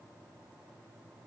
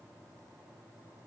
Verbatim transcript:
(no speech)